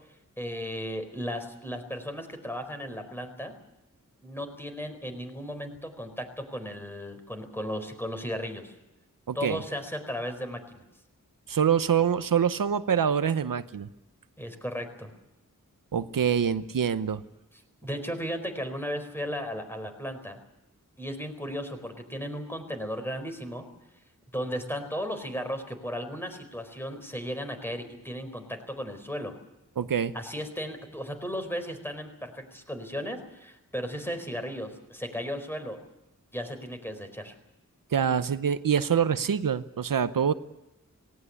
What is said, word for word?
eh, las, las personas que trabajan en la planta no tienen en ningún momento contacto con, el, con, con los, con los cigarrillos. Ok. Todo se hace a través de máquinas. Solo son, solo son operadores de máquina. Es correcto. Ok, entiendo. De hecho, fíjate que alguna vez fui a la, a la, a la planta y es bien curioso porque tienen un contenedor grandísimo donde están todos los cigarros que por alguna situación se llegan a caer y tienen contacto con el suelo. Ok. Así estén, o sea, tú los ves y están en perfectas condiciones, pero si ese cigarrillo se cayó al suelo, ya se tiene que desechar. Ya se tiene, y eso lo reciclan. O sea, todo.